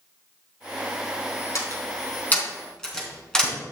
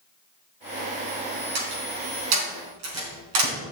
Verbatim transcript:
(no speech)